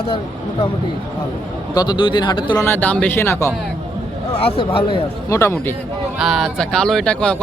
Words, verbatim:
মোটামুটি ভালো। গত দুই তিন হাটের তুলনায় দাম বেশি না কম আছে? ভালোই আছে মোটামুটি। আচ্ছা, কালো এটা